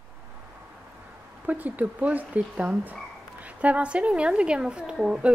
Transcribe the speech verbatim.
Petite pause détente. T'as avancé le mien de Game of Thrones euh,